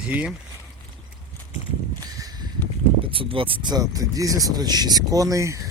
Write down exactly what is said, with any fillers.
п'ятсот двадцять дизель, сто шість коней,